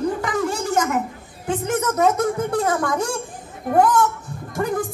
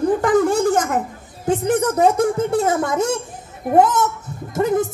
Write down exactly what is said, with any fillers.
U turn ले लिया है। पिछली जो दो तीन पीढ़ी हमारी वो थोड़ी